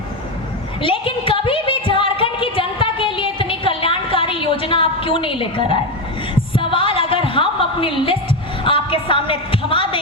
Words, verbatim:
लेकिन कभी भी झारखंड की जनता के लिए इतनी कल्याणकारी योजना आप क्यों नहीं लेकर आए? सवाल अगर हम अपनी लिस्ट आपके सामने थमा दें